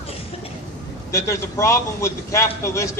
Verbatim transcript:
that there's a problem with the capitalistic